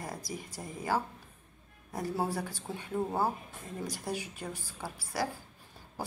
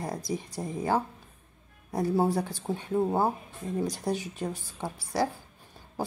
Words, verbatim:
هذه حتى هي. هاد الموزه كتكون حلوه يعني ما تحتاجوش ديروا السكر بزاف.